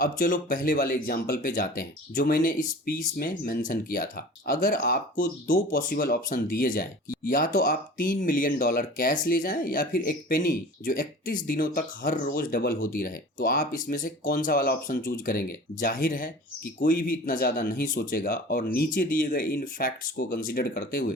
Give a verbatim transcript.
अब चलो पहले वाले एग्जाम्पल पे जाते हैं जो मैंने इस पीस में मेंशन किया था। अगर आपको दो पॉसिबल ऑप्शन दिए जाएं, या तो आप तीन मिलियन डॉलर कैश ले जाएं या फिर एक पेनी जो इकतीस दिनों तक हर रोज डबल होती रहे, तो आप इसमें से कौन सा वाला ऑप्शन चूज करेंगे? जाहिर है कि कोई भी इतना ज्यादा नहीं सोचेगा और नीचे दिए गए इन फैक्ट्स को कंसीडर करते हुए